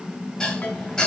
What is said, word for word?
(no speech)